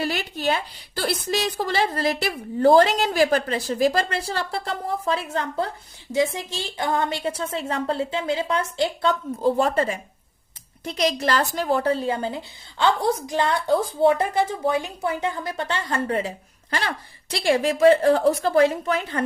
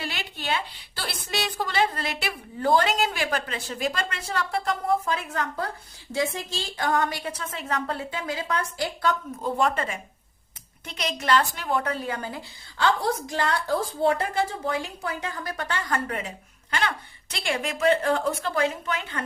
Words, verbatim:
Relate किया है, तो इसलिए इसको बोला है relative lowering in vapour pressure. Vapour pressure आपका कम हुआ। फॉर एग्जांपल जैसे कि हम एक अच्छा सा एग्जांपल लेते हैं, मेरे पास एक कप वाटर है, ठीक है, एक ग्लास में वाटर लिया मैंने। अब उस ग्लास उस वाटर का जो बॉइलिंग पॉइंट है हमें पता है हंड्रेड है है ना, ठीक है, वेपर उसका बॉइलिंग पॉइंट